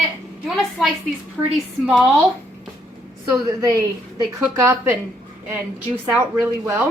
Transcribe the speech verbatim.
You want to slice these pretty small so that they they cook up and and juice out really well.